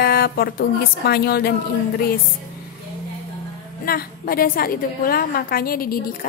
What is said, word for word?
Portugis, Spanyol, dan Inggris. Nah, pada saat itu pula makanya didirikan